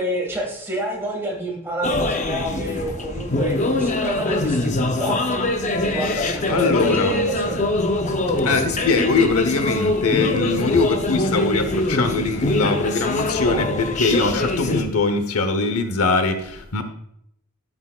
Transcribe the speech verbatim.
Cioè, se hai voglia di imparare a muovere o comunque... Allora, ti spiego, io praticamente il motivo per cui stavo riapprocciando la programmazione è perché io a un certo punto ho iniziato ad utilizzare